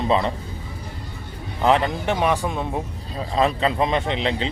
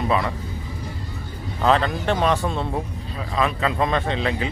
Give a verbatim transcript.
മുമ്പാണ്. ആ രണ്ട് മാസം മുമ്പും ആ കൺഫർമേഷൻ ഇല്ലെങ്കിൽ